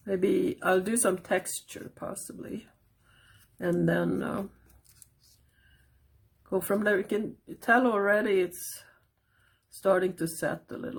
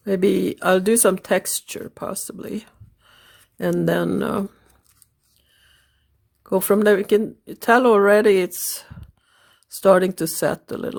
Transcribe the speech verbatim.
Maybe I'll do some texture possibly, and then uh, go from there. We can tell already it's starting to set a little.